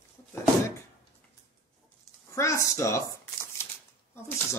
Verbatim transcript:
What the heck? Craft stuff? Oh, this is